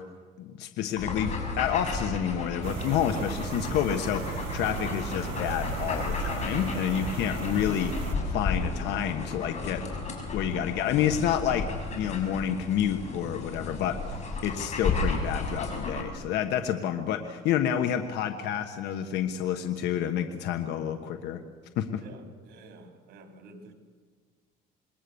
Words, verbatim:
specifically at offices anymore. They work from home, especially since COVID. So traffic is just bad all the time, and you can't really find a time to like get where you got to get. I mean, it's not like, you know, morning commute or whatever, but it's still pretty bad throughout the day. So that that's a bummer. But, you know, now we have podcasts and other things to listen to to make the time go a little quicker. Yeah.